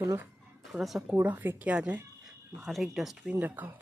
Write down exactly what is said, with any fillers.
चलो थोड़ा सा कूड़ा फेंक के आ जाए। बाहर एक डस्टबिन रखा